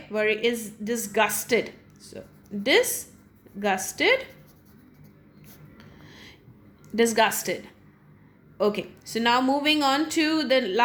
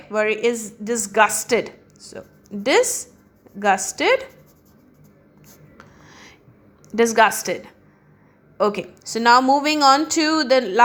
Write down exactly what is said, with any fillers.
very is disgusted. So disgusted, disgusted. Okay, so now moving on to the last